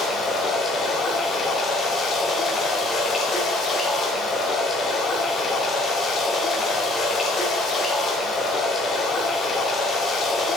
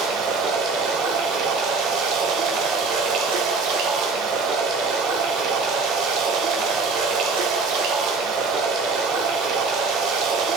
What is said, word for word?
(no speech)